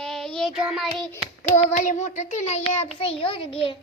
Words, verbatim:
ये जो हमारी गो वाली मोटर थी ना, ये अब सही हो गई है।